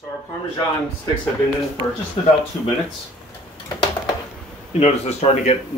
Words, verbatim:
So our Parmesan sticks have been in for just about two minutes. You notice they're starting to get